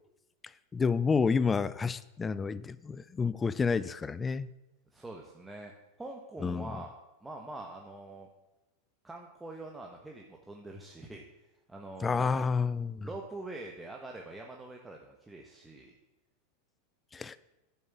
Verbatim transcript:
でももう今走っ、あの、いて運行してないですからね。そうですね。香うん。港は、まあまあ、あの、観光用のあのヘリも飛んでるし、あの、ああ。ロープウェイで上がれば山の上からでも綺麗し、